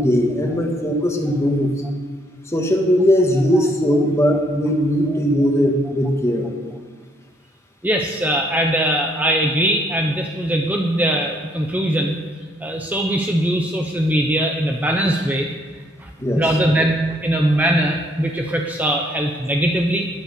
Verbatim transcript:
day and my focus improves. Social media is useful, but we need to use it with care. Yes, uh, and uh, I agree, and this was a good uh, conclusion. Uh, so we should use social media in a balanced way Yes. rather than in a manner which affects our health negatively.